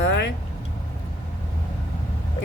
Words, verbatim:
열